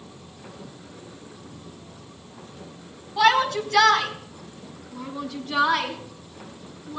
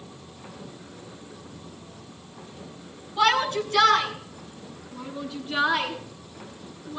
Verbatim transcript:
Why won't you die? Why won't you die?